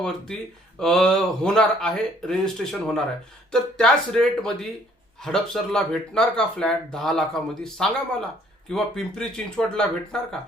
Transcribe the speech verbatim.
वरती होणार आहे, रजिस्ट्रेशन होणार आहे. तर त्याच रेटमध्ये हडपसरला भेटणार का फ्लॅट दहा लाखामध्ये? सांगा मला. किंवा पिंपरी चिंचवडला भेटणार का?